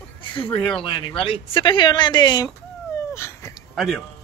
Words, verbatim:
Superhero landing. Ready? Superhero landing. I do.